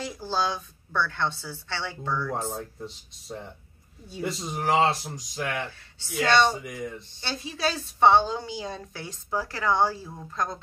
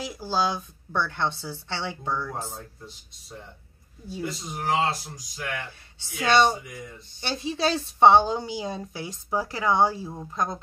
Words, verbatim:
I love birdhouses. I like birds. Ooh, I like this set. You. This is an awesome set. So, yes, it is. If you guys follow me on Facebook at all, you will probably